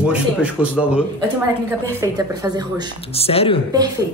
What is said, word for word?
Um roxo no pescoço da Lu. Eu tenho uma técnica perfeita pra fazer roxo. Sério? Perfeita.